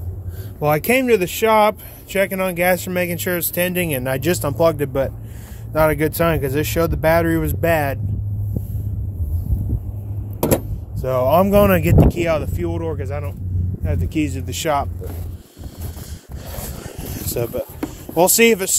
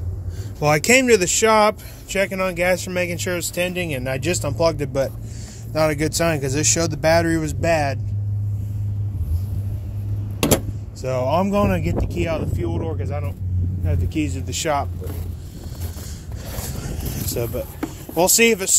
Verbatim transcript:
Well, I came to the shop checking on gas and making sure it's tending, and I just unplugged it, but not a good sign because this showed the battery was bad. So I'm going to get the key out of the fuel door because I don't have the keys to the shop. So, but we'll see if it's